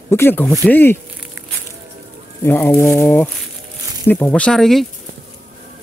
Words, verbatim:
Wih, gak gede iki. Ya Allah. Ini bau besar iki.